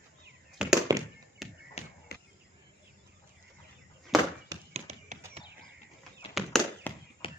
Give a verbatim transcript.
(no speech)